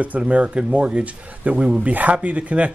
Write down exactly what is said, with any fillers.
with an American Mortgage, that we would be happy to connect